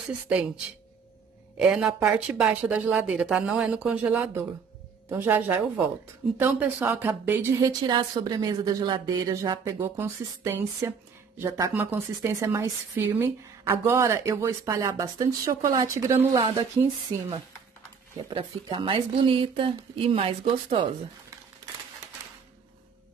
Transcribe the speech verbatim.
consistente. É na parte baixa da geladeira, tá? Não é no congelador. Então, já já eu volto. Então, pessoal, acabei de retirar a sobremesa da geladeira, já pegou consistência, já tá com uma consistência mais firme. Agora, eu vou espalhar bastante chocolate granulado aqui em cima, que é pra ficar mais bonita e mais gostosa.